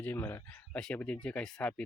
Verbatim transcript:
जय म्हणा अशा पद्धतीचे काही सहा